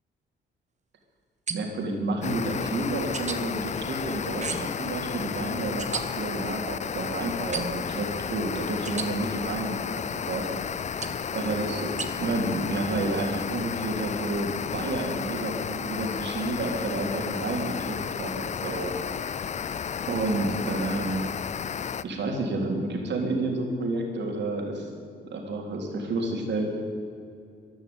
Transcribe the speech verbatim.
Mehr für den machen die das nur, oder das ist eine bestimmte Qualität, zum Beispiel die Weine abgeben, dort einkaufen, das ist ja cool, das ist schon nicht rein. Aber das ist, man, wir haben ja einfach viele so Weihe, die verschiedene, aber auch Wein und ähm, ich weiß nicht, also gibt es ja in Indien so Projekte oder ist einfach, ist der Fluss sich selbst